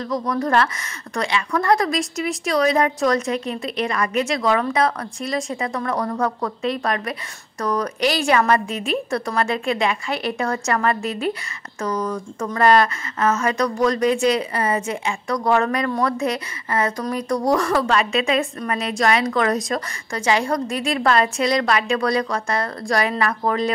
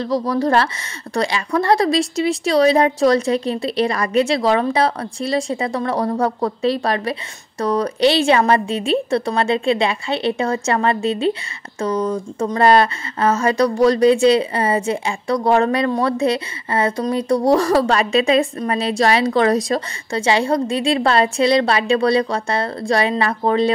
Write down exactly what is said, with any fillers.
বলবো বন্ধুরা, তো এখন হয়তো বৃষ্টি বৃষ্টি ওয়েদার চলছে, কিন্তু এর আগে যে গরমটা ছিল সেটা তোমরা অনুভব করতেই পারবে। তো এই যে আমার দিদি, তো তোমাদেরকে দেখাই, এটা হচ্ছে আমার দিদি। তো তোমরা হয়তো বলবে যে যে এত গরমের মধ্যে তুমি তবু বার্থডেতে মানে জয়েন করেছো। তো যাই হোক, দিদির বা ছেলের বার্থডে বলে কথা, জয়েন না করলে